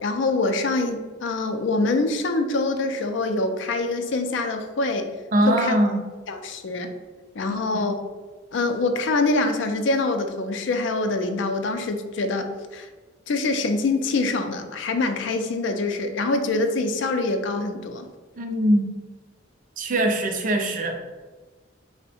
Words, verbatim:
然后我上一呃，我们上周的时候有开一个线下的会，就开了啊，两个小时。然后，呃，我开完那两个小时，见到我的同事还有我的领导，我当时就觉得就是神清气爽的，还蛮开心的，就是然后觉得自己效率也高很多。嗯，确实确实。